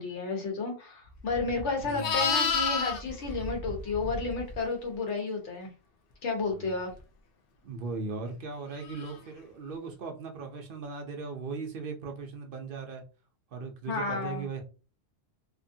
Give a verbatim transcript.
रही है वैसे तो। पर मेरे को ऐसा लगता है ना कि हर चीज़ की लिमिट होती है, ओवर लिमिट करो तो बुरा ही होता है। क्या बोलते हो आप? वही, और क्या हो रहा है कि लोग फिर लोग उसको अपना प्रोफेशन बना दे रहे हो, वही सिर्फ एक प्रोफेशन बन जा रहा है। और तुझे पता है कि हाँ, भाई